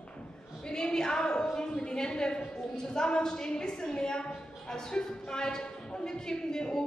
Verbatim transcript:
Wir nehmen die Arme oben, mit den Händen oben zusammen, stehen ein bisschen mehr als hüftbreit und wir kippen den oben.